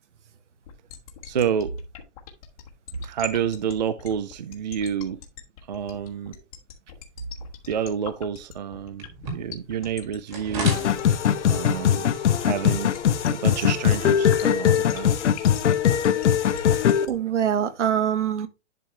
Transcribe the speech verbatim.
So, how does the locals view um, the other locals, um, your, your neighbors view um, having a bunch of strangers come over? Well, um,